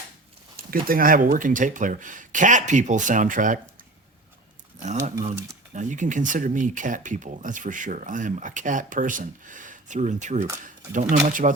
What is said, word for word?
Good thing I have a working tape player. Cat People soundtrack. Now, now you can consider me Cat People. That's for sure. I am a cat person through and through. I don't know much about